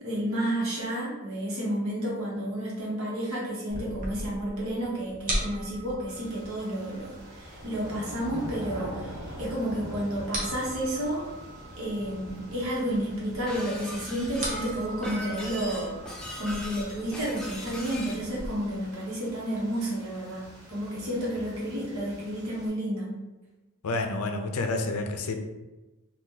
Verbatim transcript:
del más allá de ese momento cuando uno está en pareja, que siente como ese amor pleno que, que como decís vos, que sí, que todos lo, lo, lo pasamos, pero es como que cuando pasás eso, eh, es algo inexplicable lo que se siente, siente que vos como que ahí lo, como que lo tuviste recientemente, por eso es como que me parece tan hermoso, la verdad, como que siento que lo escribiste, lo describiste muy lindo. Bueno, bueno, muchas gracias, Bianca. Sí,